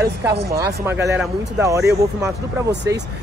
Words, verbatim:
Vários carros massa, uma galera muito da hora, e eu vou filmar tudo pra vocês.